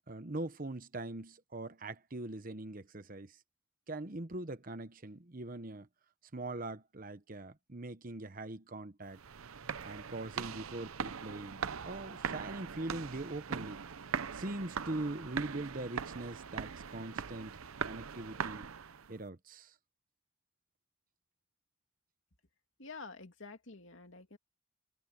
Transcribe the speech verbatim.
Uh, no phones times or active listening exercise can improve the connection. Even a small act like uh, making a high contact and pausing before replying or sharing feeling they openly seems to rebuild the richness that's constant connectivity erodes. Yeah, exactly. And I can